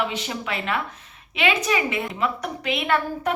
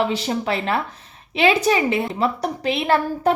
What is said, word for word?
విషయం పైన ఏడ్చేయండి. మొత్తం పెయిన్ అంతా